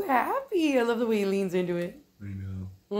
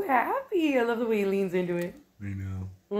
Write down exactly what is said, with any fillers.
Happy. I love the way he leans into it. I know.